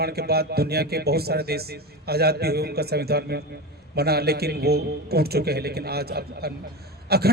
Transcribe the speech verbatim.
के बाद दुनिया के बहुत सारे देश आज़ाद भी हुए, उनका संविधान में बना, लेकिन वो टूट चुके हैं। लेकिन आज अब